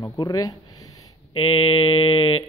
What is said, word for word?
me ocurre. Eh,